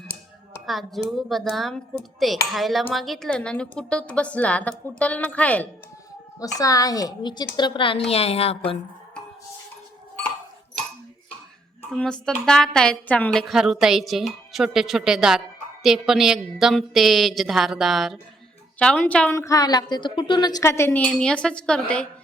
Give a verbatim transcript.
काजू बदाम कुटते, खायला मागितलं ना आणि कुटत बसला, आता कुटल ना खायल असं आहे. विचित्र प्राणी आहे हा पण. मस्त दात आहेत चांगले खारुताईचे, छोटे छोटे दात, ते पण एकदम तेज धारदार. चावून चावून खायला लागते तर कुठूनच खाते नेहमी, असंच करते.